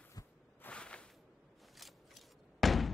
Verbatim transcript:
(no speech)